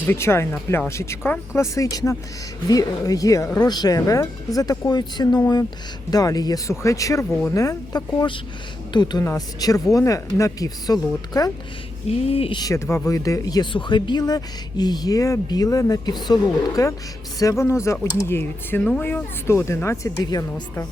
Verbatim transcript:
Звичайна пляшечка класична, є рожеве за такою ціною, далі є сухе червоне також, тут у нас червоне напівсолодке і ще два види, є сухе біле і є біле напівсолодке, все воно за однією ціною сто одинадцять дев'яносто.